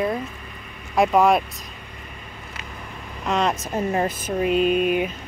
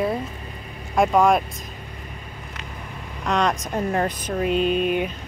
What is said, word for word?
I bought at a nursery